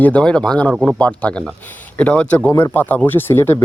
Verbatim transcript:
দিয়ে দেওয়া, এটা ভাঙানোর কোনো পার্ট থাকে না। এটা হচ্ছে গমের পাতা ভুসি সিলেটে